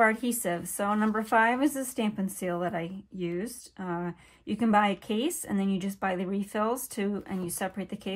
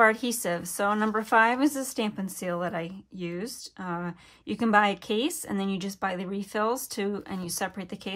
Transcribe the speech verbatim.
adhesive. So number five is the Stampin' Seal that I used. Uh, you can buy a case and then you just buy the refills too, and you separate the case